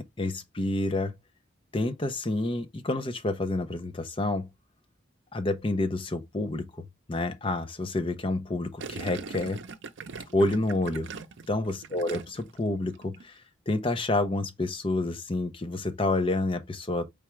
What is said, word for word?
Expira, tenta assim e quando você estiver fazendo a apresentação, a depender do seu público, né, ah, se você vê que é um público que requer olho no olho, então você olha para o seu público, tenta achar algumas pessoas, assim, que você tá olhando e a pessoa